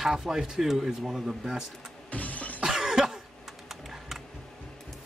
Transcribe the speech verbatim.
Half-Life two is one of the best